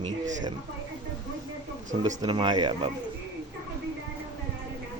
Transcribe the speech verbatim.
Minsan. Kung gusto na mayabab.